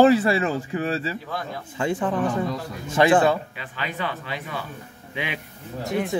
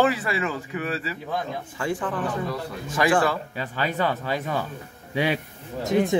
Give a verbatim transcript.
사월이 사이를 어떻게 외워야 돼? 사이사랑 하세요. 사이사? 야 사이사 사이사 네 칠칠